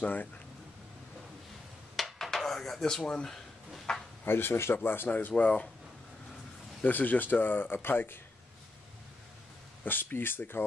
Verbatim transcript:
night. Uh, I got this one. I just finished up last night as well. This is just a, a pike, a spieß they call it.